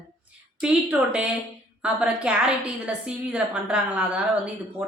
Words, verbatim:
beetroot அப்புறம் carrot இதில் சீவி இதில் பண்ணுறாங்களா, அதனால் வந்து இது போட்டு